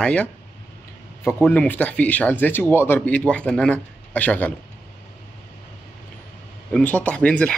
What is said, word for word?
معايا، فكل مفتاح فيه اشعال ذاتي واقدر بايد واحده ان انا اشغله. المسطح بينزل